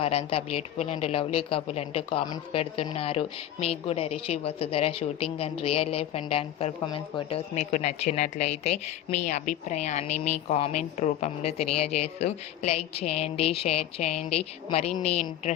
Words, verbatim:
వారంతా beautiful and lovely couple అంటూ comments పెడుతున్నారు. మీకు కూడా Rishi Vasudhara shooting and real life and dance performance photos మీకు నచ్చినట్లయితే మీ అభిప్రాయాన్ని మీ కామెంట్ రూపంలో తెలియజేస్తూ లైక్ చేయండి, షేర్ చేయండి. మరిన్ని ఇంట్రెస్ట్